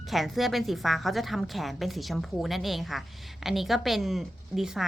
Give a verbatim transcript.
แขนเสื้อเป็นสีฟ้าเขาจะทำแขนเป็นสีชมพูนั่นเองค่ะอันนี้ก็เป็นดีไซ